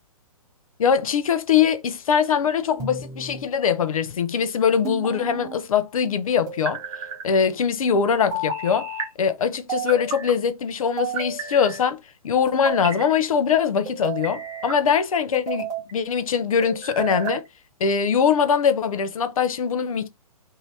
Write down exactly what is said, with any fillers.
Ya çiğ köfteyi istersen böyle çok basit bir şekilde de yapabilirsin. Kimisi böyle bulguru hemen ıslattığı gibi yapıyor. Ee, kimisi yoğurarak yapıyor. Ee, açıkçası böyle çok lezzetli bir şey olmasını istiyorsan yoğurman lazım. Ama işte o biraz vakit alıyor. Ama dersen ki hani benim için görüntüsü önemli. Ee, yoğurmadan da yapabilirsin. Hatta şimdi bunun